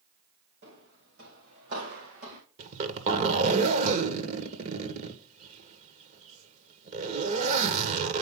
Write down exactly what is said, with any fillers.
(no speech)